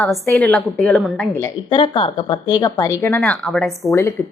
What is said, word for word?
അവസ്ഥയിലുള്ള കുട്ടികളും ഉണ്ടെങ്കിൽ ഇത്തരക്കാർക്ക് പ്രത്യേക പരിഗണന അവിടെ സ്കൂളിൽ കിട്ടും.